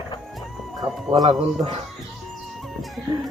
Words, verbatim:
খাওয়া লাগল তো।